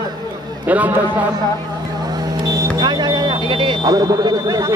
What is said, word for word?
Ya, ya, ya, ya. Tiga, tiga.